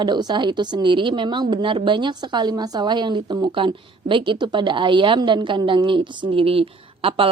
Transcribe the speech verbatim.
pada usaha itu sendiri memang benar banyak sekali masalah yang ditemukan, baik itu pada ayam dan kandangnya itu sendiri. Apalagi